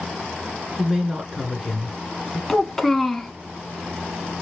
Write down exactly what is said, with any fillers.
He may not come again. Papa.